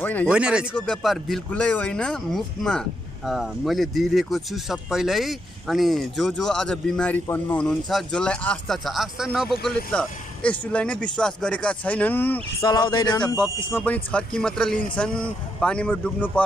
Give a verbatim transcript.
होइन पानीको व्यापार बिल्कुलै होइन, मुफ्तमा मैले दिइरहेको छु सबैलाई। अनि जो जो आज बिमारीपनमा हुनुहुन्छ, जसलाई आस्था छ, आस्था नभएकोले त यसलाई नै विश्वास गरेका छैनन्, चलाउँदैनन्, बत्तिसमा पनि छर्की मात्र लिन्छन्, पानीमा डुब्नु